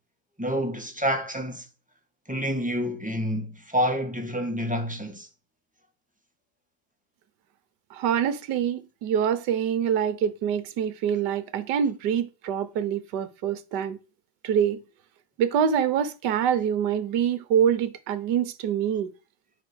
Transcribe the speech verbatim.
No distractions pulling you in five different directions. Honestly, you're saying like it makes me feel like I can breathe properly for first time today because I was scared you might be hold it against me.